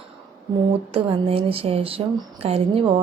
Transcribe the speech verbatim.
മൂത്ത് വന്നതിന് ശേഷം കരിഞ്ഞു പോകാൻ